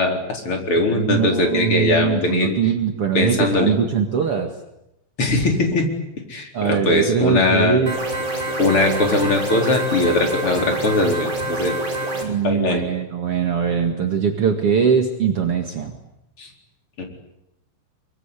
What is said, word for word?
hacer una pregunta, entonces tiene que ya No, venir no, pero no digas que estamos pensándole. ducha en todas. A Bueno, ver, yo pues creo una, que una cosa es una cosa y otra cosa es otra cosa, güey. Entonces, vaina ahí. bueno, bueno, a ver, entonces yo creo que es Indonesia.